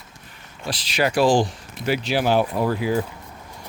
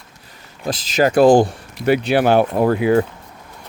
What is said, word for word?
Let's check old Big Jim out over here.